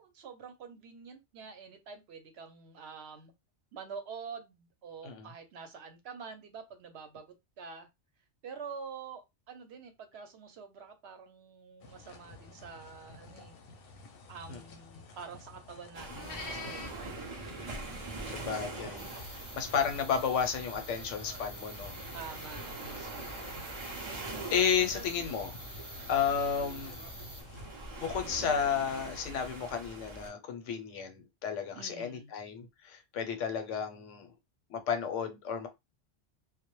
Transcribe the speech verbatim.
sobrang convenient niya anytime puwede kang, um, manood o Mm. kahit nasaan ka man 'di ba 'pag nababagot ka. Pero ano din, eh, pagka sumosobra ka parang masama din sa ano, eh, um, Hmm. parang sa katawan natin yung screen time. Sabagay. Mas parang nababawasan yung attention span mo 'no? Tama. Eh, sa tingin mo, um, bukod sa sinabi mo kanina na convenient talaga kasi Mm. anytime puwede talagang mapanood or ma